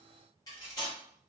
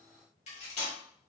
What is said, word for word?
(no speech)